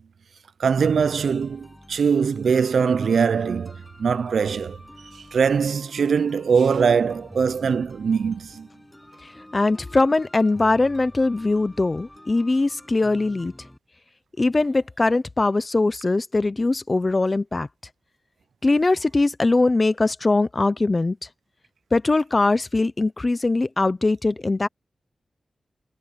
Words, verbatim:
Consumers should choose based on reality, not pressure. Trends shouldn't override personal needs. And from an environmental view, though, E Vs clearly lead. Even with current power sources, they reduce overall impact. Cleaner cities alone make a strong argument. Petrol cars feel increasingly outdated in that.